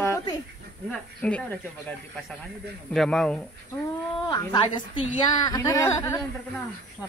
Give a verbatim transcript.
Putih? Enggak, kita udah coba ganti pasangannya dia. Enggak mau. Oh, angsa aja setia. Ini yang, ini yang terkenal.